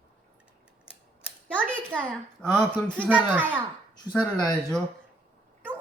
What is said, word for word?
여기 있어요. 아, 그럼 주사를 주사를 놔야죠.